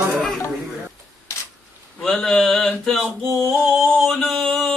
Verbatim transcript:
ولا تقولوا